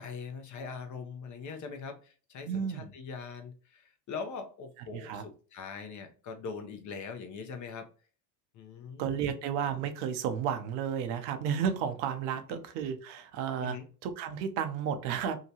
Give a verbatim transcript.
ไปเนาะ ใช้อารมณ์ อะไรเงี้ย ใช่ไหมครับ ใช้อืสัญชาตม ญาณ แล้วก็ โอ้ใชโฮ ่ครับ สุดท้ายเนี่ยก็โดนอีกแล้ว อย่างงี้ใช่ไหมครับ? อืก็เรียกได้ม ว่าไม่เคยสมหวังเลยนะครับ ในเรื่องของความรัก ก็คือ เอ่อ อือฮึ ทุกครั้งที่ตังค์หมด นะครับ